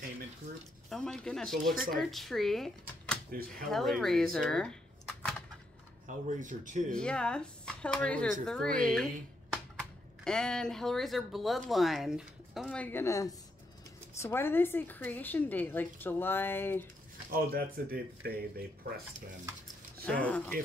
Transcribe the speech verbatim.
entertainment group. Oh my goodness! So it looks Trick like or Treat. There's Hellraiser. Hellraiser two. Yes. Hellraiser, Hellraiser three. three. And Hellraiser Bloodline. Oh my goodness. So why do they say creation date? Like July? Oh, that's the date they, they pressed them. So oh. if